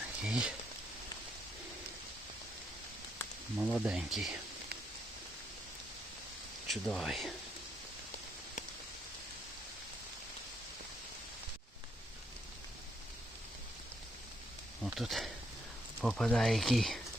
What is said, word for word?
Такий молоденький. Чудовий. Отут попадає який